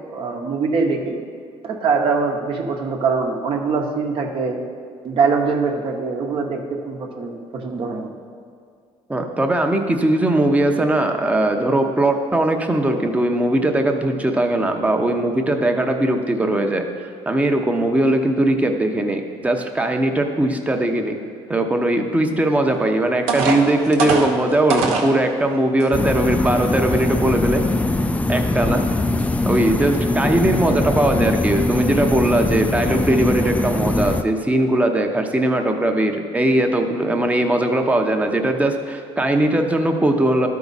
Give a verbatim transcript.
মুভিটাই দেখি। থায়াটা আমার বেশি পছন্দ, কারণ অনেকগুলো সিন থাকে, ডায়লগ জেনারেট থাকে, ওগুলো দেখতে খুব পছন্দ পছন্দ হয়। হ্যাঁ, তবে আমি কিছু কিছু মুভি আছে না, আহ, ধরো প্লটটা অনেক সুন্দর কিন্তু ওই মুভিটা দেখার ধৈর্য থাকে না, বা ওই মুভিটা দেখাটা বিরক্তিকর হয়ে যায়। আমি এরকম মুভি হলে কিন্তু রিক্যাপ দেখে নিই, জাস্ট কাহিনীটা টুইস্টটা দেখে নিই, তখন ওই টুইস্টের মজা পাই। মানে একটা রিল দেখলে যেরকম মজা, ওরকম পুরো একটা মুভি ওরা তেরো মিনিট বারো তেরো মিনিটে বলে ফেলে একটা না, ওই জাস্ট কাহিনীর মজাটা পাওয়া যায় আর কি। তুমি যেটা বললা যে ডায়লগ ডেলিভারির একটা মজা আছে, সিন গুলা দেখার, সিনেমাটোগ্রাফির এই এত মানে এই মজাগুলো পাওয়া যায় না, যেটা জাস্ট কাহিনীটার জন্য কৌতূহল